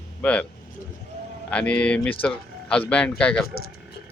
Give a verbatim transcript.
बर आणि मिस्टर हजबँड काय करतात?